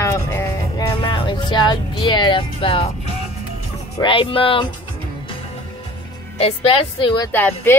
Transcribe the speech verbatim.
Oh man, that mountain's so beautiful. Right, Mom? Especially with that big